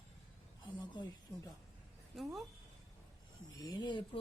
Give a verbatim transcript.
అమ్మకం ఇస్తుంటా నువ్వు నేనే ఎప్పుడు